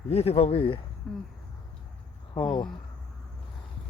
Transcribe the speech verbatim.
ยี่สิบกว่าหวีโอ้